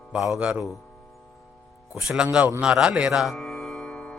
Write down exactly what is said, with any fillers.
బావగారు కుశలంగా ఉన్నారా లేరా?